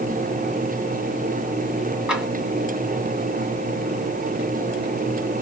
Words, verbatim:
(no speech)